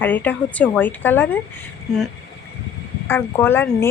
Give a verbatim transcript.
আর এটা হচ্ছে হোয়াইট কালারের আর গলার নেক